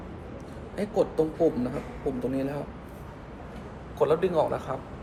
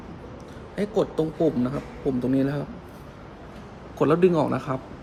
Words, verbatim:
ให้กดตรงปุ่มนะครับปุ่มตรงนี้แล้วครับกดแล้วดึงออกนะครับ